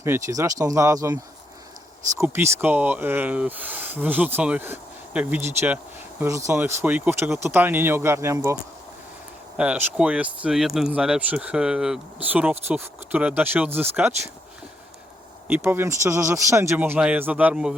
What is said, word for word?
śmieci. Zresztą znalazłem skupisko yy, wyrzuconych, jak widzicie, wyrzuconych słoików, czego totalnie nie ogarniam, bo e, szkło jest jednym z najlepszych e, surowców, które da się odzyskać. I powiem szczerze, że wszędzie można je za darmo